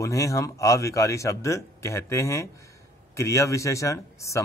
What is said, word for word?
उन्हें हम अविकारी शब्द कहते हैं। क्रिया विशेषण